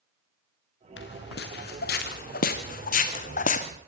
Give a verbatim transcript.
(no speech)